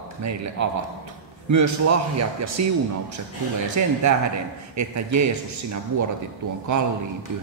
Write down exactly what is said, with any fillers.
meille avattu. Myös lahjat ja siunaukset tulee sen tähden, että Jeesus, sinä vuodatit tuon kalliin pyhän